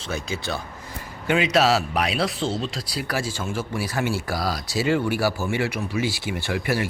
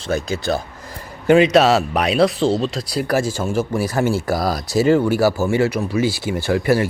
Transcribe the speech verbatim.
수가 있겠죠. 그럼 일단 마이너스 오부터 칠까지 정적분이 삼이니까 쟤를 우리가 범위를 좀 분리시키면 절편을